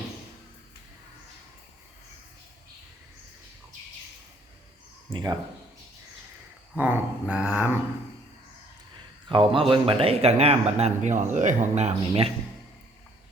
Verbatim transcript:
นี่ครับห้องน้ำเขามาเบิ่งบัดได้ก็งามบัดนั้นพี่น้องเอ้ยห้องน้ำนี่แม่